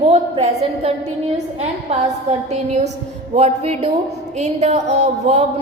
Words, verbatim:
both present continuous and past continuous. What we do in the uh, verb